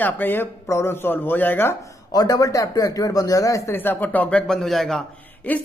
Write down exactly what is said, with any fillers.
आपका ये problem solve हो जाएगा और डबल टैप टू एक्टिवेट बंद हो जाएगा। इस तरह से आपका टॉकबैक बंद हो जाएगा। इस